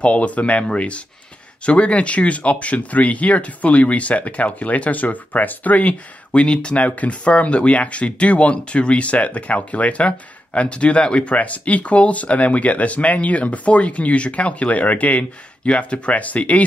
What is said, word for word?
all of the memories. So we're going to choose option three here to fully reset the calculator. So if we press three, we need to now confirm that we actually do want to reset the calculator. And to do that, we press equals, and then we get this menu. And before you can use your calculator again, you have to press the A